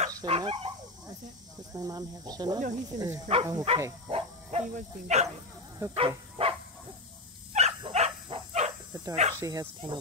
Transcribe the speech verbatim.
Chinook? Is it? Does my mom have Chinook? No, he's in his crib. Oh, okay. He was being quiet. Okay. The dog she has kind of